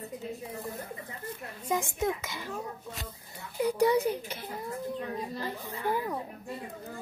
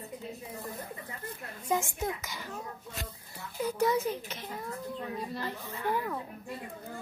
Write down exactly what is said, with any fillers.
That still count? It doesn't count. I fell.